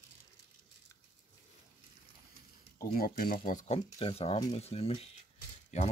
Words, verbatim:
Gucken, ob hier noch was kommt. Der Samen ist nämlich